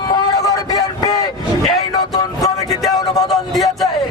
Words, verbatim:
মহানগর বিএনপি এই নতুন কমিটিতে অনুমোদন দিয়েছে।